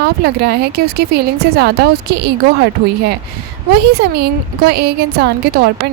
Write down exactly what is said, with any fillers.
साफ लग रहा है कि उसकी फीलिंग से ज़्यादा उसकी ईगो हर्ट हुई है। वही ज़मीन को एक इंसान के तौर पर